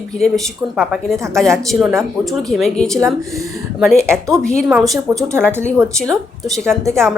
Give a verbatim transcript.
ভিড়ে বেশিক্ষণ পাপাকে নিয়ে থাকা যাচ্ছিল না, প্রচুর ঘেমে গিয়েছিলাম, মানে এত ভিড়, মানুষের প্রচুর ঠেলাঠেলি হচ্ছিল। তো সেখান থেকে আমরা